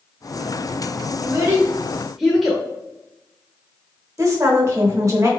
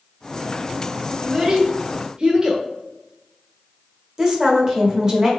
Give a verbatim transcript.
Ready? Here we go. This fellow came from Jamaica.